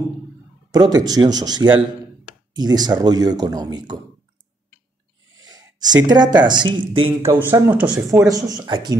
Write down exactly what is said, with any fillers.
protección social y desarrollo económico. Se trata así de encauzar nuestros esfuerzos aquí